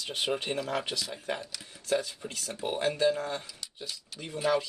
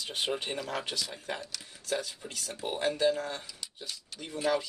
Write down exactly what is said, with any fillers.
just rotate them out just like that. So that's pretty simple. And then uh, just leave them out